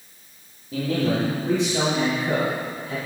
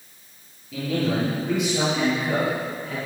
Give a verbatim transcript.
In England, Bridgestone and Co. had